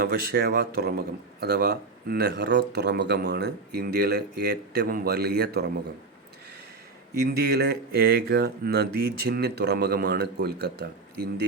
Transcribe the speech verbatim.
നവശേവ തുറമുഖം അഥവാ നെഹ്റു തുറമുഖമാണ് ഇന്ത്യയിലെ ഏറ്റവും വലിയ തുറമുഖം. ഇന്ത്യയിലെ ഏക നദീജന്യ തുറമുഖമാണ് കൊൽക്കത്ത. ഇന്ത്യ